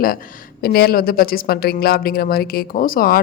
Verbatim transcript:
இல்லை நேரில் வந்து பர்ச்சேஸ் பண்ணுறீங்களா அப்படிங்கிற மாதிரி கேட்கும். ஸோ